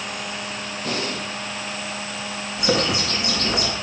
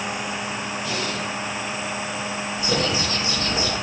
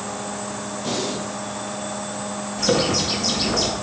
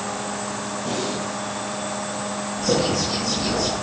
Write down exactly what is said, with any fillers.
(no speech)